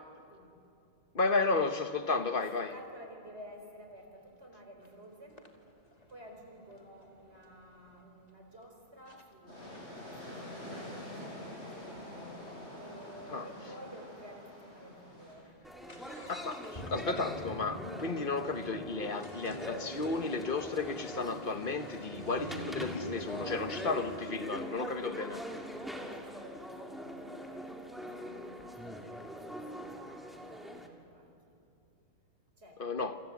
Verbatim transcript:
Vai, vai, no, lo sto ascoltando, vai, vai. Che deve essere aperta tutta un'area di frozen, poi aggiungono una, una giostra su... Ah. Aspetta un attimo, ma quindi non ho capito, le, le attrazioni, le giostre che ci stanno attualmente, di quali film della Disney sono? Cioè non ci stanno tutti i film, non ho capito bene. Uh, no.